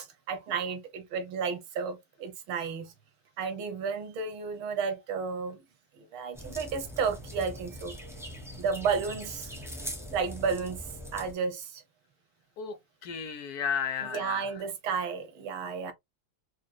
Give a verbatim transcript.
at night it would lights up. It's nice. And even the you know that uh, I think so it is Turkey. I think so. The balloons, light balloons are just Okay, yeah, yeah, yeah in the sky. Yeah, yeah.